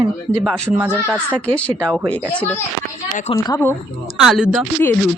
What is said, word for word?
যে বাসন মাজার কাজ থাকে সেটাও হয়ে গেছিলো। এখন খাবো আলুর দম দিয়ে রুটি।